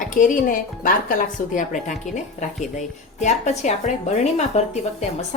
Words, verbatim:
આ કેરીને બાર કલાક સુધી આપણે ઢાંકીને રાખી દઈએ. ત્યાર પછી આપણે બરણીમાં ભરતી વખતે મસાલા